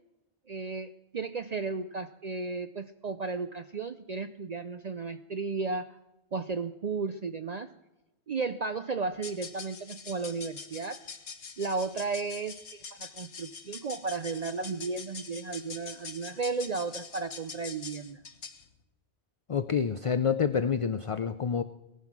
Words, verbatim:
Eh, tiene que ser educa eh, pues como para educación, si quieres estudiar, no sé, una maestría o hacer un curso y demás. Y el pago se lo hace directamente pues como a la universidad. La otra es eh, para construcción, como para arreglar la vivienda si tienes alguna, algún arreglo, y la otra es para compra de vivienda. Ok, o sea, no te permiten usarlo como